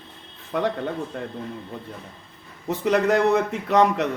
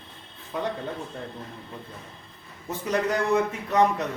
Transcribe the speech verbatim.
फर्क अलग होता है दोनों, बहुत ज़्यादा। उसको लग रहा है वो व्यक्ति काम कर रहा है।